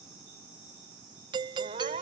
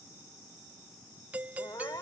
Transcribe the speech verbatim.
(no speech)